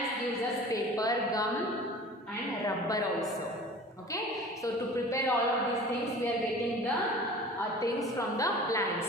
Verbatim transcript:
gives us paper, gum and rubber also. Okay, so to prepare all of these things we are getting the uh, things from the plants.